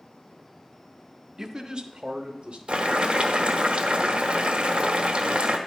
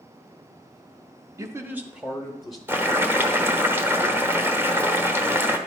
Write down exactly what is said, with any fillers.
If it is part of the